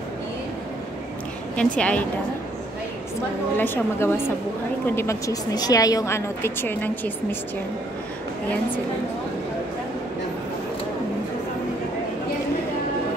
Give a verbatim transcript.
Yan si Aida. So, wala siyang magawa sa buhay kundi mag-chismis. Siya yung ano, teacher ng chismis dyan. Ayan sila.